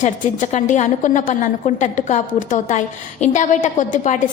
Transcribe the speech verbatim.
చర్చించకండి, అనుకున్న పనులు అనుకుంటట్టుగా పూర్తవుతాయి. ఇంటా బయట కొద్దిపాటి